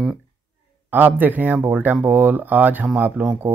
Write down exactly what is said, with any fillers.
आप देख रहे हैं बोल्ट एंड बॉल। आज हम आप लोगों को